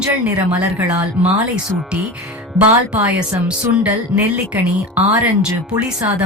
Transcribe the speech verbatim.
மஞ்சள் நிற மலர்களால் மாலை சூட்டி பால் பாயசம், சுண்டல், நெல்லிக்கனி, ஆரஞ்சு, புளிசாதம்